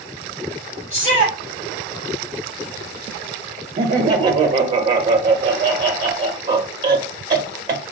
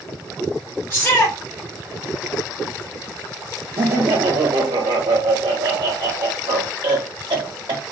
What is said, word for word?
Shit!